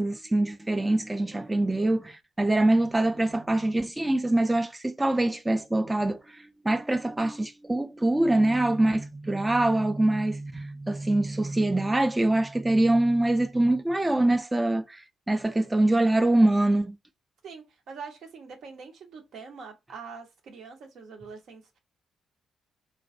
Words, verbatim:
assim, diferentes que a gente aprendeu, mas era mais voltada para essa parte de ciências, mas eu acho que se talvez tivesse voltado mais para essa parte de cultura, né, algo mais cultural, algo mais, assim, de sociedade, eu acho que teria um êxito muito maior nessa, nessa questão de olhar o humano. Sim, mas eu acho que, assim, independente do tema, as crianças e os adolescentes